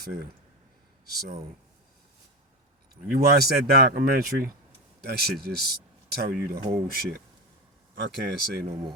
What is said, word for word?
feel. So when you watch that documentary, that shit just tell you the whole shit. I can't say no more.